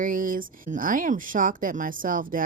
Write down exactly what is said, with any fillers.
I am shocked at myself that